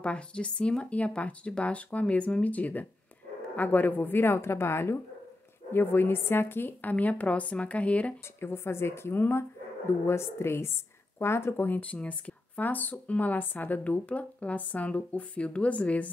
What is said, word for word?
a parte de cima e a parte de baixo com a mesma medida. Agora, eu vou virar o trabalho e eu vou iniciar aqui a minha próxima carreira. Eu vou fazer aqui uma, duas, três, quatro correntinhas que faço uma laçada dupla, laçando o fio duas vezes.